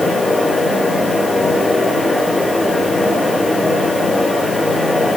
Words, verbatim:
(no speech)